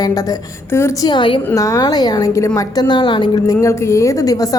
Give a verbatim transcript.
വേണ്ടത്. തീർച്ചയായും നാളെയാണെങ്കിലും മറ്റന്നാളാണെങ്കിലും നിങ്ങൾക്ക് ഏത് ദിവസം